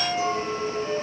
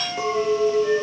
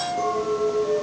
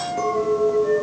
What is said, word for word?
(no speech)